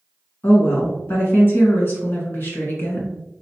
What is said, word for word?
Oh well, but I fancy her wrist will never be straight again.